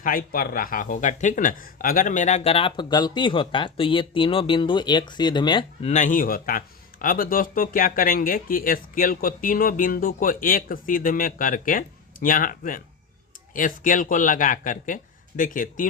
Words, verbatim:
दिखाई पड़ रहा होगा, ठीक ना। अगर मेरा ग्राफ गलती होता तो ये तीनों बिंदु एक सीध में नहीं होता। अब दोस्तों क्या करेंगे कि स्केल को तीनों बिंदु को एक सीध में करके यहाँ से स्केल को लगा करके देखिए तीन